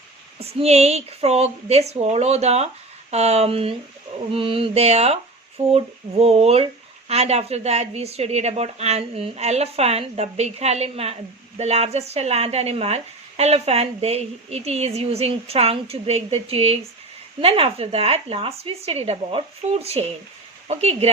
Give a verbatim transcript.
snake, frog, they swallow the um, um, their food whole. And after that we studied about an elephant, the big animal, the largest land animal, elephant. They, it is using trunk to break the twigs. And then after that, last we studied about food chain. Okay.